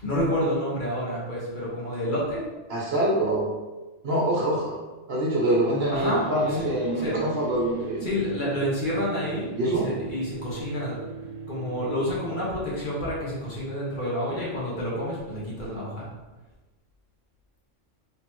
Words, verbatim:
No recuerdo el nombre ahora, pues, pero como de elote. ¿Asal o...? No, hoja, hoja. Has dicho que lo meten en un Ajá, pan ese, sí, en sí. una hoja con... Sí, la- lo encierran ahí ¿Y y eso? se, y se cocina. Como lo usan como una protección para que se cocine dentro de la olla y cuando te lo comes, pues le quitas la hoja.